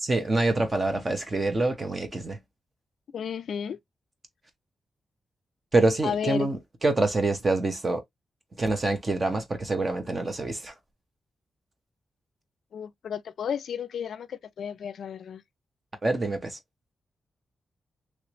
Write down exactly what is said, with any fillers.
Sí, no hay otra palabra para describirlo que muy equis de. Ujú. Pero A sí, ¿qué, ver, m- qué otras series te has visto que no sean K-dramas? Porque seguramente no las he visto. uf, pero te puedo decir un drama que te puedes ver, la verdad. A ver, dime pues.